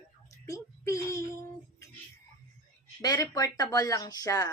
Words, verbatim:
Pink pink. Very portable lang siya.